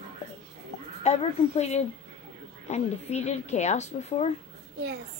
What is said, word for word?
ever completed and defeated chaos before? Yes.